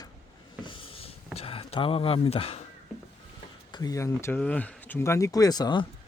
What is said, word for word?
자, 다 와갑니다. 거의 한 저 중간 입구에서